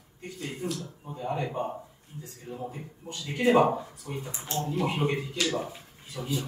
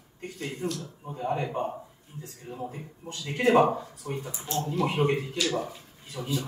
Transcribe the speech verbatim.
できているのであればいいんですけれども、でもしできればそういったところにも広げていければ非常にいいのかな